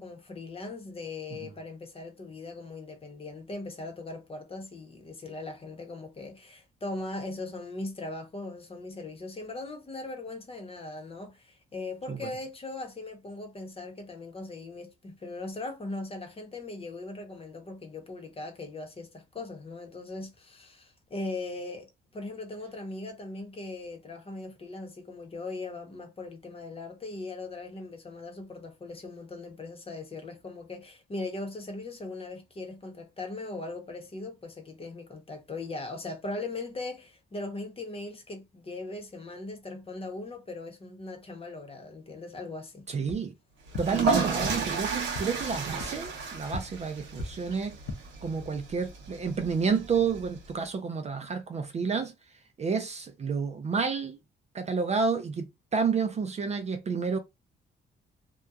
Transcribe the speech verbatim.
como freelance de Ujú. para empezar tu vida como independiente, empezar a tocar puertas y decirle a la gente como que toma, esos son mis trabajos, esos son mis servicios, y en verdad no tener vergüenza de nada, ¿no? Eh, porque Súper. de hecho así me pongo a pensar que también conseguí mis, mis primeros trabajos, ¿no? O sea, la gente me llegó y me recomendó porque yo publicaba que yo hacía estas cosas, ¿no? Entonces... Eh, por ejemplo, tengo otra amiga también que trabaja medio freelance, así como yo, y ella va más por el tema del arte, y ella la otra vez le empezó a mandar su portafolio así a un montón de empresas a decirles como que, mira, yo hago estos servicios, si alguna vez quieres contactarme o algo parecido, pues aquí tienes mi contacto y ya. O sea, probablemente de los veinte emails que lleves, que mandes, te responda uno, pero es una chamba lograda, ¿entiendes? Algo así. Sí, totalmente, totalmente. Creo que, creo que la base, la base para que funcione como cualquier emprendimiento, o en tu caso como trabajar como freelance, es lo mal catalogado y que tan bien funciona que es primero